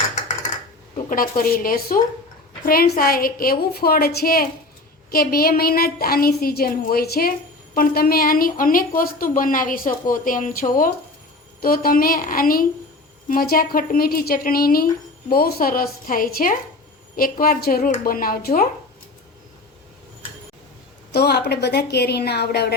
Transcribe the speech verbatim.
ટુકડા કરી લેશું। ફ્રેન્ડ્સ, આ એક એવું ફળ છે કે બે મહિના જ આની સિઝન હોય છે, પણ તમે આની અનેક વસ્તુ બનાવી શકો તેમ છો। તો તમે આની મજા ખટમીઠી ચટણીની બહુ સરસ થાય છે, એકવાર જરૂર બનાવજો। તો આપણે બધા કેરીના આવડાવડા